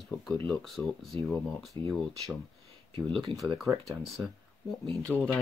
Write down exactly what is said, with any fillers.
put good luck, so zero marks for you, old chum. If you were looking for the correct answer, what means all that?